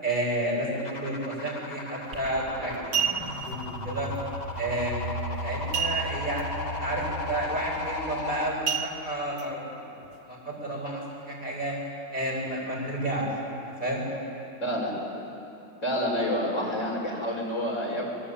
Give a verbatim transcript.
آآ ناس تقول لي نصيحتي حتى أكيد محظوظ وكده، آآ لإن يعني عارف أنت الواحد بيكبر بقى والصحة لو لا قدّر الله حصل فيها حاجة آآ ما ما بترجعش، أنت فاهم؟ فعلًا، فعلًا أيوه، الواحد يعني بيحاول إن هو ياكل